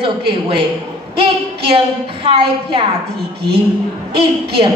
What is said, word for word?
做计划已经开辟地基，已经。